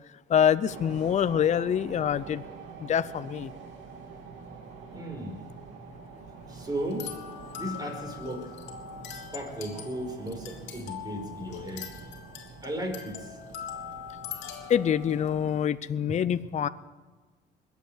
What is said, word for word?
Uh, this more really uh, did that for me. So, this artist's work sparked a whole philosophical debate in your head. I like it. It did, you know, it made me ponder